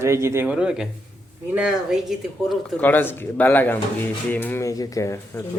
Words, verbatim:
વહી જીતી હોરું કે વિના વહી જીતી હોરું તો કળશ બાલા ગામ ગઈ હતી મમ્મી કે કે